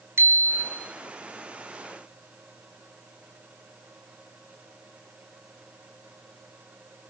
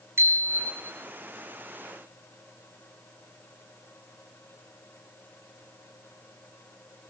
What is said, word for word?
(no speech)